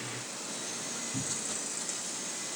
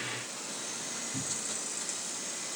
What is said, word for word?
(no speech)